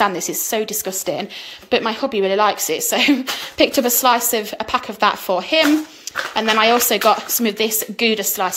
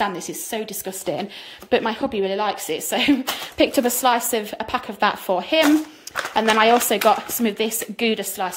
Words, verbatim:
stand this, it's so disgusting. But my hubby really likes it, so picked up a slice of, a pack of that for him. And then I also got some of this Gouda slice